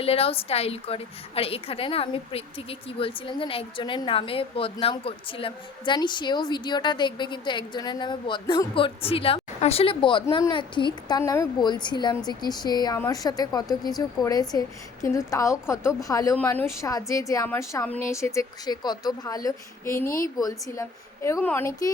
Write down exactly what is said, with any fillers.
ছেলেরাও স্টাইল করে। আর এখানে না আমি পৃথ্বীকে কী বলছিলাম যেন একজনের নামে বদনাম করছিলাম, জানি সেও ভিডিওটা দেখবে, কিন্তু একজনের নামে বদনাম করছিলাম, আসলে বদনাম না ঠিক, তার নামে বলছিলাম যে কি সে আমার সাথে কত কিছু করেছে, কিন্তু তাও কত ভালো মানুষ সাজে, যে আমার সামনে এসেছে সে কত ভালো, এই নিয়েই বলছিলাম। এরকম অনেকেই